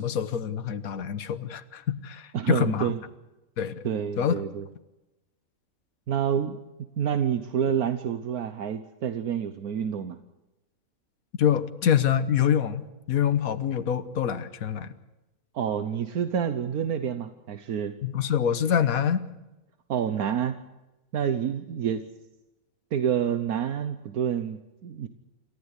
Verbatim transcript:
我手头的人还打篮球的，就很麻烦。对对对，主要是对对对。那那你除了篮球之外，还在这边有什么运动呢？就健身、游泳、游泳、跑步都都来，全来。哦，你是在伦敦那边吗？还是？不是，我是在南安。哦，南安，那也也那个南安普顿